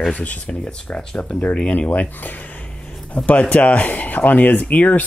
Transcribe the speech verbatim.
It's just going to get scratched up and dirty anyway. But uh, on his ear